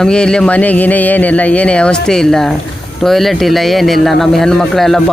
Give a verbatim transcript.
ನಮಗೆ ಇಲ್ಲಿ ಮನೆ ಗಿನೆ ಏನಿಲ್ಲ, ಏನೇ ವ್ಯವಸ್ಥೆ ಇಲ್ಲ, ಟಾಯ್ಲೆಟ್ ಇಲ್ಲ, ಏನಿಲ್ಲ. ನಮ್ಮ ಹೆಣ್ಮಕ್ಳೆಲ್ಲ